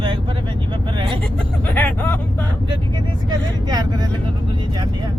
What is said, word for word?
bag ਭਰੇ ਪੈਣੀ ਮੈਂ ਭਰੇ ਰਹਿਣਾ ਹੁੰਦਾ ਕਿਉਂਕਿ ਕਹਿੰਦੇ ਸੀ ਕਦੇ ਨਹੀਂ ਤਿਆਰ ਕਰਿਆ ਲੱਗਾ ਨੂੰ ਕੁਝ ਜਾਂਦੇ ਆ